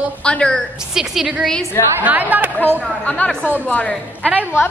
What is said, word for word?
under sixty degrees. Yeah, I, I'm not a cold, I'm not a cold water. And I love